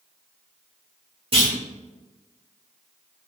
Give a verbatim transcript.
(no speech)